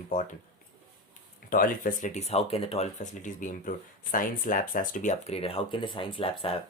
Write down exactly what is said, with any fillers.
important. Toilet facilities, how can the toilet facilities be improved? Science labs has to be upgraded. How can the science labs have